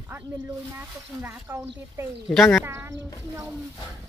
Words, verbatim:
อดมินลุยนะก็ชำระกองตีตีจ้านี่ยม